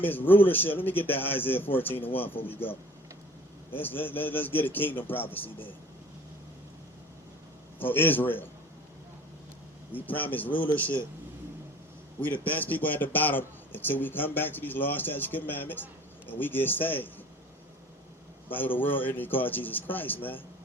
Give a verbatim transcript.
His rulership. Let me get that Isaiah fourteen and one before we go. Let's let, let, let's get a kingdom prophecy then. For Israel. We promise rulership. We the best people at the bottom until we come back to these laws, statutes, commandments, and we get saved by who the world entity called Jesus Christ, man.